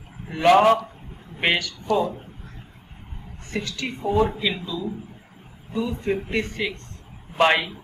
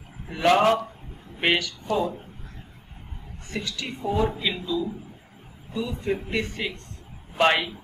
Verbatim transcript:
log base four, sixty-four into two hundred fifty-six by